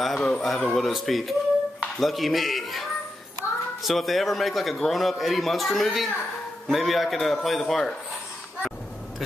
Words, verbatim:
I have a I have a widow's peak. Lucky me. So if they ever make like a grown-up Eddie Munster movie, maybe I could uh, play the part.